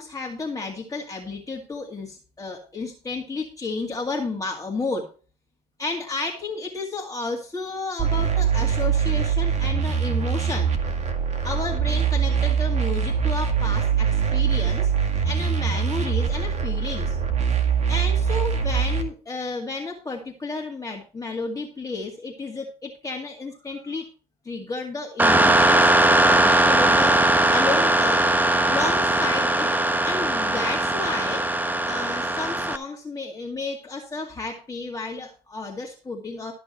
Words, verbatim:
have the magical ability to ins- uh, instantly change our ma- mode. And I think it is also about the association and the emotion. Our brain connected the music to our past experience and our memories and our feelings. And so when uh, when a particular me- melody plays, it is a, it can instantly trigger the emotions associated with the along uh, alongside it. And that's why uh, some songs may make us uh, happy while others putting us